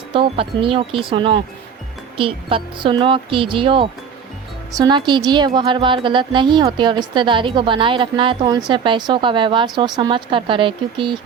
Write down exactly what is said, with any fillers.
तो पत्नियों की सुनो कि पत सुनो कीजियो सुना कीजिए, वो हर बार गलत नहीं होती और रिश्तेदारी को बनाए रखना है तो उनसे पैसों का व्यवहार सोच समझ कर करें, क्योंकि